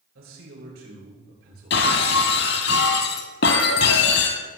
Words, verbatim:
A seal or two, a pencil.